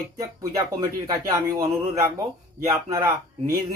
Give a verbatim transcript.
প্রত্যেক পূজা কমিটির কাছে আমি অনুরোধ রাখবো যে আপনারা নিজ